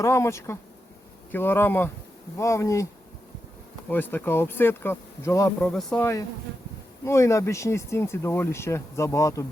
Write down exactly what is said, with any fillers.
рамочка, кілограма два в ній. Ось така обсидка, бджола провисає. Ну і на бічній стінці доволі ще забагато